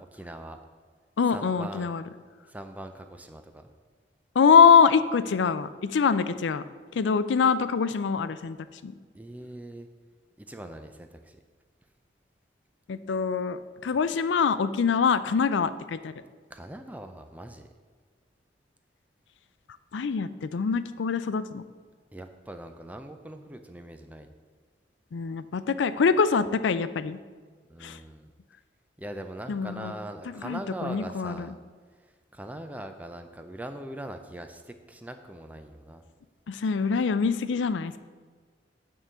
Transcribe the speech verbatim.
沖縄、うんうん、沖縄ある。さんばん鹿児島とか。おー、いっこ違うわ。いちばんだけ違う。けど沖縄と鹿児島もある選択肢も。えー、いちばん何選択肢？えっと、鹿児島、沖縄、神奈川って書いてある。神奈川はマジ？パパイヤってどんな気候で育つの？やっぱなんか南国のフルーツのイメージない。うん、やっぱあったかい。これこそあったかい、やっぱり。うん。いやでもなんかな、神奈川がさ、神奈川がなんか裏の裏な気がしてしなくもないよな。それ裏読みすぎじゃない？